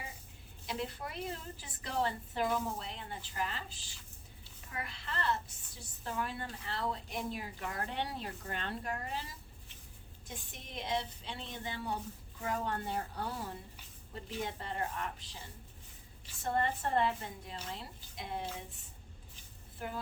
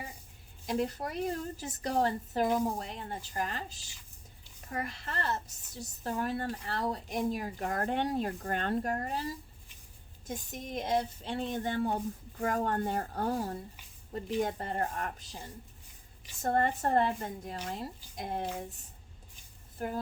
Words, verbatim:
And before you just go and throw them away in the trash, perhaps just throwing them out in your garden, your ground garden, to see if any of them will grow on their own would be a better option. So that's what I've been doing, is